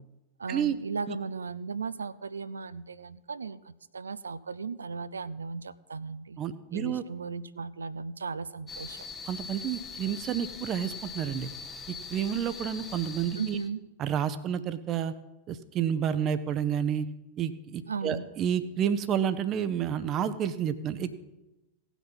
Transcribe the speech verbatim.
ఆ! కానీ ఇలాగ ఈ మనం అందమా, సౌకర్యమా అంటే గనక నేను ఖచ్చితంగా సౌకర్యం తర్వాతే అందం అని చెప్తానండి. అవును. ఈ మీరు విషయం గురించి మాట్లాడడం చాలా సంతోషం. కొంతమంది క్రీమ్స్ అన్ని ఎక్కువ రాసేసుకుంటున్నారండి. ఈ క్రీముల్లో కూడాను కొంతమందికి హుహు. ఆ రాసుకున్న తర్వాత స్కిన్ బర్న్ అయిపోవడం గాని, ఈ ఈ అవును. ఈ క్రీమ్స్ వల్ల అంటండి మ నాకు తెలిసింది చెప్తున్నాను.